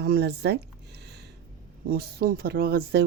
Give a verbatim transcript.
عامله ازاي والثوم فراغه ازاي